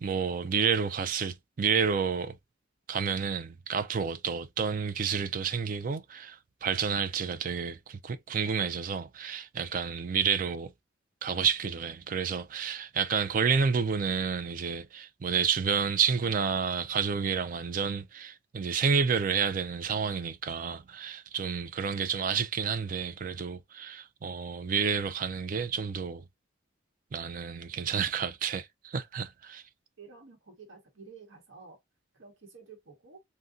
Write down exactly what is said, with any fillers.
뭐 미래로 갔을 미래로 가면은 앞으로 또 어떤 기술이 또 생기고 발전할지가 되게 궁- 궁금해져서 약간 미래로 가고 싶기도 해. 그래서 약간 걸리는 부분은 이제 뭐 내 주변 친구나 가족이랑 완전 이제 생이별을 해야 되는 상황이니까 좀 그런 게 좀 아쉽긴 한데 그래도 어 미래로 가는 게 좀 더 나는 괜찮을 것 같아. 그러면 거기 가서 미래에 가서 그런 기술들 보고